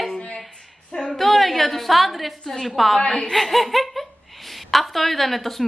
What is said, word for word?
Evet. Τώρα για τους άντρες τους λυπάμαι. Αυτό ήταν το